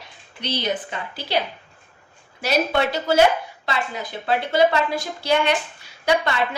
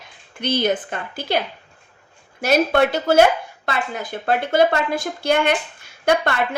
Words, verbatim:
Three years का, ठीक है। Then particular partnership, particular partnership क्या है? The partner